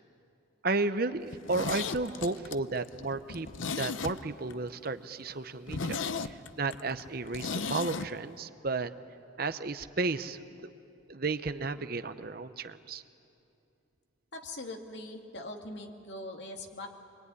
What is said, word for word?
I really, or I feel hopeful that more people that more people will start to see social media not as a race to follow trends, but as a space they can navigate on their own terms. Absolutely, the ultimate goal is